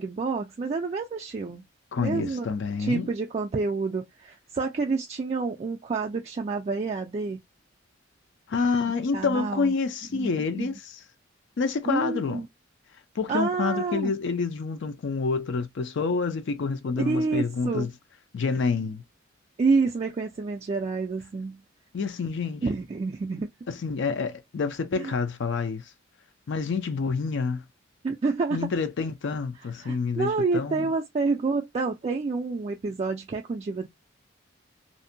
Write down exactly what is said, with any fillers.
Box, mas é do mesmo estilo, Conheço mesmo também. tipo de conteúdo. Só que eles tinham um quadro que chamava E A D Ah, no então eu canal. conheci eles nesse quadro. Hum. Porque é um quadro que Ah, eles, eles juntam com outras pessoas e ficam respondendo umas isso! perguntas de Enem. Isso, meio conhecimentos gerais, assim. E assim, gente, assim, é, é- deve ser pecado falar isso. Mas gente burrinha me entretém tanto, assim, me deixa Não, e tem tão. umas perguntas. Não, tem um episódio que é com diva